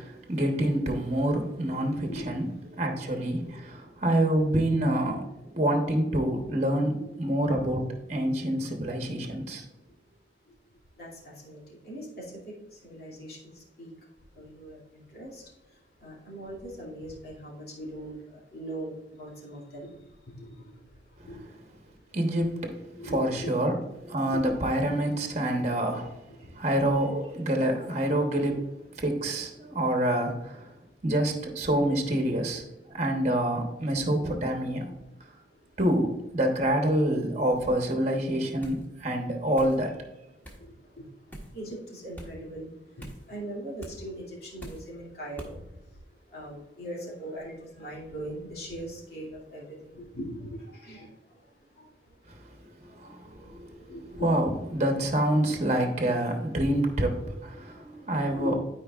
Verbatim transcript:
get into more non-fiction. Actually, I have been uh, wanting to learn more about ancient civilizations. That's fascinating. Any specific civilizations pique uh, your interest? Uh, I'm always amazed by how much we don't uh, know about some of them. Egypt, for sure. Uh, the pyramids and uh, hierogly- hieroglyphics are uh, just so mysterious. And uh, Mesopotamia, too, the cradle of uh, civilization and all that. Egypt is incredible. I remember visiting Egyptian Museum in Cairo um, years ago, and it was mind blowing the sheer scale of everything. Wow, that sounds like a dream trip. I've